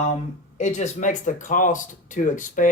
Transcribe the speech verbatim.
Um, it just makes the cost to expand